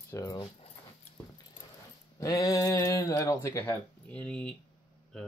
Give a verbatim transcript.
So, and I don't think I have any